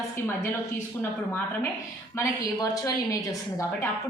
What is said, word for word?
కి మధ్యలో తీసుకున్నప్పుడు మాత్రమే మనకి వర్చువల్ ఇమేజ్ వస్తుంది కాబట్టి అప్పుడు